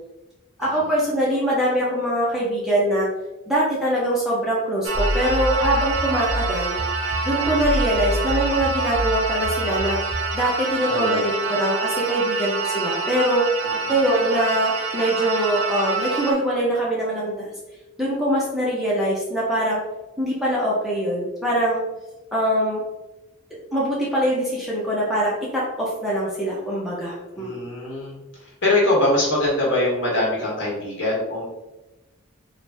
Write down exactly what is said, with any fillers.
Ako personally, madami akong mga kaibigan na dati talagang sobrang close ko, pero habang tumatagal, dun ko na-realize na may mga ginagawa pala sila na dati tinotolerate ko lang kasi kaibigan ko sila. Pero ngayon na medyo um, naghiwa-hiwalay na kami ng landas, dun ko mas na-realize na parang hindi pala okay yun. Parang um, mabuti pala yung decision ko na parang i-cut off na lang sila, kumbaga. Mm. Hmm. Pero ikaw ba, mas maganda ba yung madami kang kaibigan o